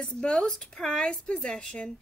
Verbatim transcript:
His most prized possession